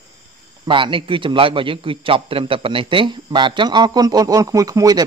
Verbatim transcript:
bạn này cứ chầm lại bao nhiêu cứ chọc trầm tập này thế bà chẳng o con ôn ôn khui khui để